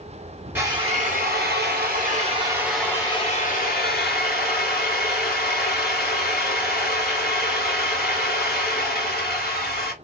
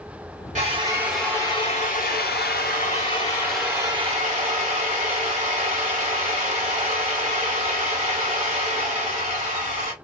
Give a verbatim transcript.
(no speech)